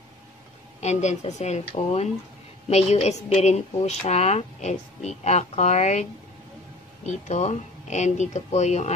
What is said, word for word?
And then sa cellphone, may U S B rin po siya, S D uh, card dito. And dito po yung